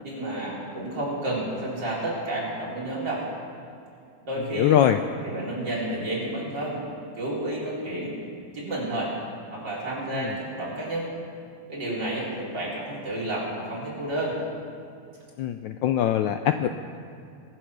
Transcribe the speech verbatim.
Nhưng mà cũng không cần tham gia tất cả hoạt động với nhóm đâu. Đôi Mình hiểu khi rồi. thì bạn nên dành thời gian cho bản thân, chú ý phát triển chính mình thôi, hoặc là tham gia những Ừm, cái hoạt động cá nhân. Cái điều này á, giúp bạn cảm thấy tự lập và không thấy cô đơn. ừm, mình không ngờ là áp lực